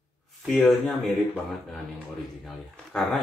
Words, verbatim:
feel-nya mirip banget dengan yang original ya. Karena